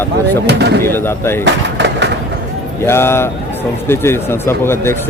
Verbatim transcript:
वर्षापासून केलं जात आहे। या संस्थेचे संस्थापक अध्यक्ष